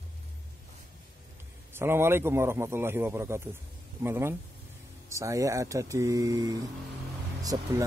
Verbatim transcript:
Assalamualaikum warahmatullahi wabarakatuh. Teman-teman, saya ada di sebelah